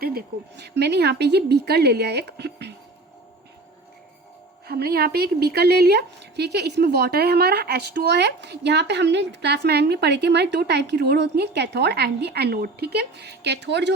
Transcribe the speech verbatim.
देखो मैंने यहाँ पे ये बीकर ले लिया, एक हमने यहाँ पे एक बीकर ले लिया, ठीक है। इसमें वाटर है, हमारा एच टू ओ है। यहाँ पे हमने क्लास नाइन में पढ़ी थी, हमारी दो टाइप की रोड होती है, कैथोड एंड दी एनोड, ठीक है। कैथोड जो